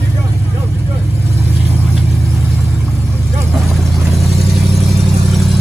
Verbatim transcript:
(no speech)